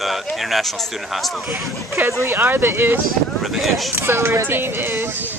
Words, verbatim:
Uh, International Student Hostel. Because we are the Ish. We're the Ish. So we're Team Ish.